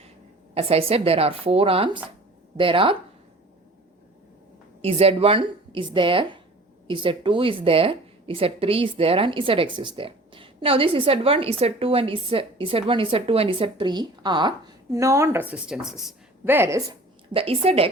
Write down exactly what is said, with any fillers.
As I said, there are four arms. There are Z one is there, Z two is there, Z three is there, and Z X is there. Now this Z one, Z two and Z, Z1, Z two and Z three are non-resistances. Whereas the Z X